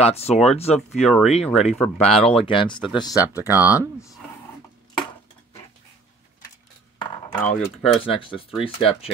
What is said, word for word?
Got Swords of Fury, ready for battle against the Decepticons. Now, your comparison next is three-step change.